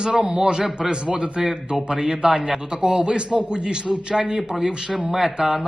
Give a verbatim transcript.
може призводити до переїдання. До такого висновку дійшли вчені, провівши мета-аналіз